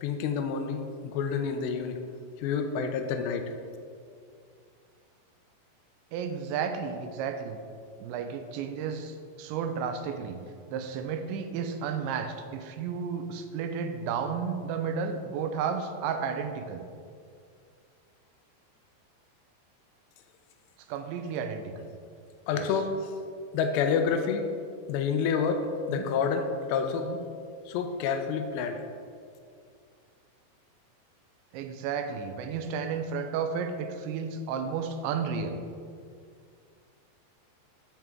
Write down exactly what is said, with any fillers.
Pink in the morning, golden in the evening, pure white at the night. Exactly, exactly. Like it changes so drastically. The symmetry is unmatched. If you split it down the middle, both halves are identical. It's completely identical. Also, the calligraphy, the inlay work, the garden, it also so carefully planned. Exactly. When you stand in front of it, it feels almost unreal.